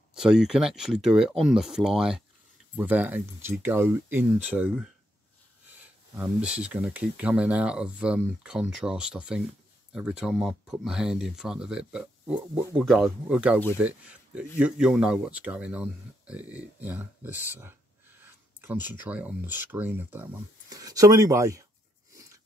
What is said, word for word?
So you can actually do it on the fly without having to go into, um, this is going to keep coming out of um, contrast, I think, every time I put my hand in front of it, but we'll, we'll go, we'll go with it. You, you'll know what's going on. It, you know, let's uh, concentrate on the screen of that one. So anyway,